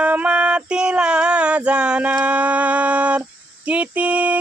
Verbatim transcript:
मातीला जाणार किती